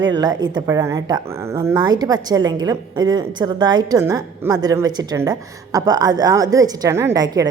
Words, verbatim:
ഉള്ള ഈത്തപ്പഴമാണ് കേട്ടോ. നന്നായിട്ട് പച്ചയല്ലെങ്കിലും ഒരു ചെറുതായിട്ടൊന്ന് മധുരം വെച്ചിട്ടുണ്ട്. അപ്പോൾ അത് അത് വെച്ചിട്ടാണ് ഉണ്ടാക്കിയെടുക്കുന്നത്.